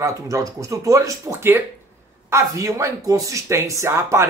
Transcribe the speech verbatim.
Campeonato Mundial de Construtores, porque havia uma inconsistência aparente